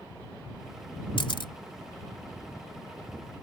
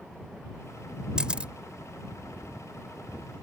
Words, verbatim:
(no speech)